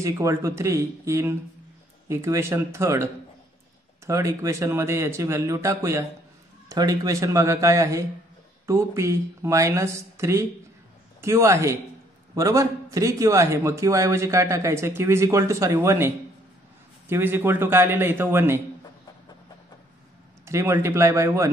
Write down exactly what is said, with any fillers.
is equal to three in equation third third equation मध्ये याची value टाकूया. Third equation बघा काय आहे, to P minus three Q आहे बरोबर. थ्री क्यू आहे, मग क्यू ऐवजी काय टाकायचं, Q is equal to sorry one आहे. क्यू इज इक्वल टू काय आलेलं इथं वन आहे. Three multiply by one